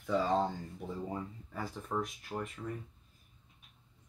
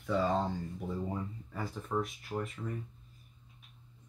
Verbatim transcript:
the um blue one as the first choice for me.